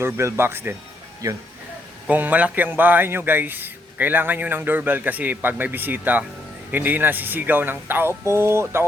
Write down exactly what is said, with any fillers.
doorbell box din. Yun. Kung malaki ang bahay nyo guys, kailangan nyo ng doorbell kasi pag may bisita, hindi nasisigaw ng tao po, tao